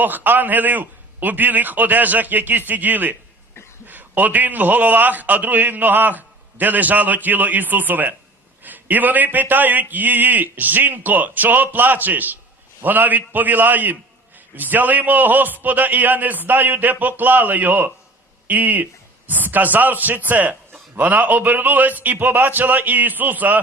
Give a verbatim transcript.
двох ангелів у білих одежах, які сиділи. Один в головах, а другий в ногах, де лежало тіло Ісусове. І вони питають її: жінко, чого плачеш? Вона відповіла їм: взяли мого Господа, і я не знаю, де поклали його. І, сказавши це, вона обернулась і побачила Ісуса,